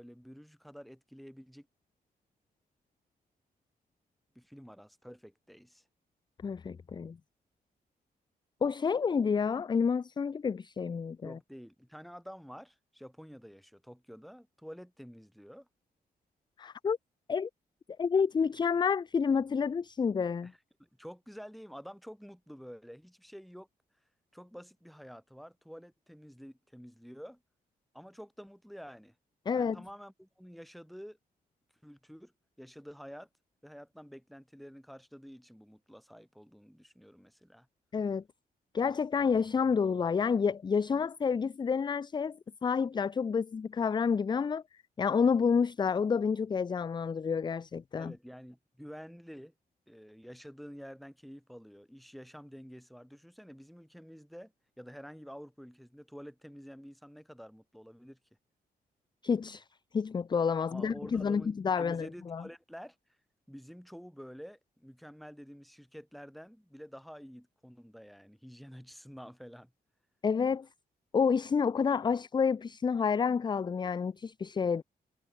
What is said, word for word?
böyle Bruges kadar etkileyebilecek bir film var aslında. Perfect Days. Perfect Days. O şey miydi ya? Animasyon gibi bir şey miydi? Yok değil. Bir tane adam var. Japonya'da yaşıyor. Tokyo'da. Tuvalet temizliyor. Evet, evet mükemmel bir film hatırladım şimdi. Çok güzel değil mi? Adam çok mutlu böyle. Hiçbir şey yok. Çok basit bir hayatı var. Tuvalet temizli temizliyor. Ama çok da mutlu yani. Yani Evet. tamamen bu onun yaşadığı kültür, yaşadığı hayat ve hayattan beklentilerini karşıladığı için bu mutluluğa sahip olduğunu düşünüyorum mesela. Evet. Gerçekten yaşam dolular. Yani ya- yaşama sevgisi denilen şeye sahipler. Çok basit bir kavram gibi ama yani onu bulmuşlar. O da beni çok heyecanlandırıyor gerçekten. Evet yani güvenli, e, yaşadığın yerden keyif alıyor. İş yaşam dengesi var. Düşünsene bizim ülkemizde ya da herhangi bir Avrupa ülkesinde tuvalet temizleyen bir insan ne kadar mutlu olabilir ki? Hiç. Hiç mutlu olamaz. Bir Ama de herkes orada ona adamın kötü davranır temizlediği falan. tuvaletler bizim çoğu böyle mükemmel dediğimiz şirketlerden bile daha iyi konumda yani hijyen açısından falan. Evet. O işine o kadar aşkla yapışına hayran kaldım yani. Müthiş bir şeydi.